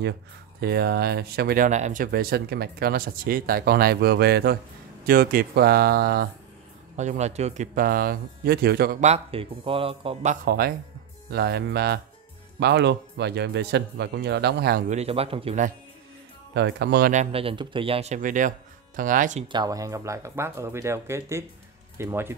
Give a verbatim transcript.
nhiều. Thì uh, trong video này em sẽ vệ sinh cái mặt cho nó sạch sẽ, tại con này vừa về thôi, chưa kịp uh, nói chung là chưa kịp uh, giới thiệu cho các bác, thì cũng có có bác hỏi là em uh, báo luôn, và giờ em vệ sinh và cũng như là đóng hàng gửi đi cho bác trong chiều nay. Rồi, cảm ơn anh em đã dành chút thời gian xem video. Thân ái xin chào và hẹn gặp lại các bác ở video kế tiếp. Thì mọi chi